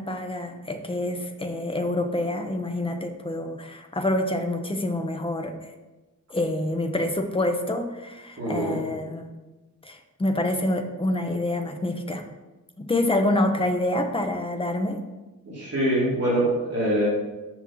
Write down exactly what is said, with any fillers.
paga eh, que es eh, europea, imagínate, puedo aprovechar muchísimo mejor eh, mi presupuesto. Eh, me parece una idea magnífica. ¿Tienes alguna otra idea para darme? Sí, bueno, eh,